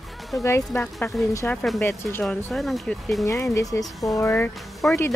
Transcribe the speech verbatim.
Ito guys, backpack din siya from Betsy Johnson. Ang cute din niya. And this is for forty